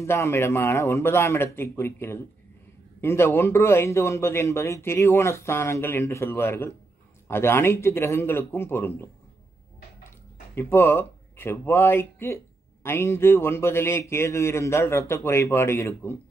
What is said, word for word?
ஐந்தாம் இடமான ஒன்பதாம் இடத்தை குறிக்கிறது. இந்த ஒன்று ஐந்து ஒன்பது என்பதை திரிகோண ஸ்தானங்கள் என்று சொல்வார்கள். அது அனைத்து கிரகங்களுக்கும் பொருந்தும். இப்போ செவ்வாய்க்கு ஐந்து ஒன்பதிலே கேது இருந்தால் இரத்த குறைபாடு இருக்கும்.